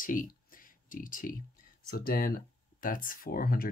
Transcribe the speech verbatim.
t dt. So then that's four hundred